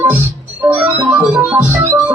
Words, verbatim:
(no speech)